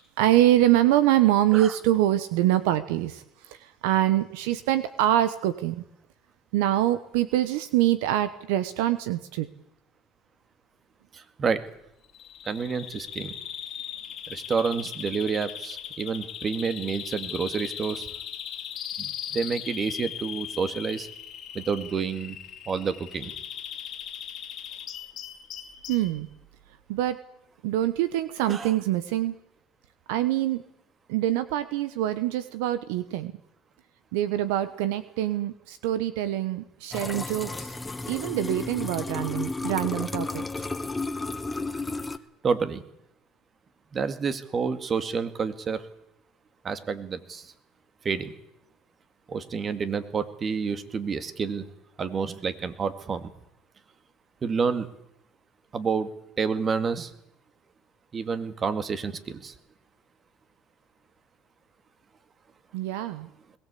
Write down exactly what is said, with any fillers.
I remember my mom used to host dinner parties and she spent hours cooking. Now people just meet at restaurants instead. Right. Convenience is king. Restaurants, delivery apps, even pre-made meals at grocery stores, they make it easier to socialize without doing all the cooking. Hmm. But don't you think something's missing? I mean, dinner parties weren't just about eating. They were about connecting, storytelling, sharing jokes, even debating about random random topics. Totally. There's this whole social culture aspect that's fading. Hosting a dinner party used to be a skill, almost like an art form. You learn about table manners, even conversation skills. Yeah.